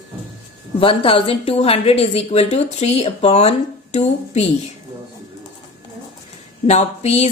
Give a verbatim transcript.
one thousand two hundred is equal to three upon two p. Now p is